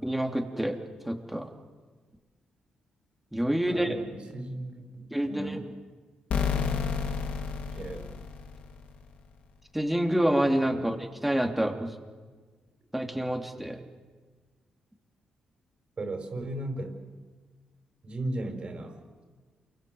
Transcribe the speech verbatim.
振りまくって、ちょっと、余裕でいけるんじゃね？伊勢神宮はマジなんか俺行きたいなと最近思ってて。だからそういうなんか神社みたいな